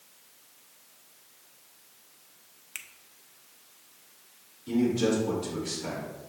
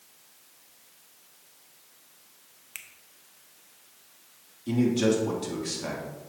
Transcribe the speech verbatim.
He knew just what to expect.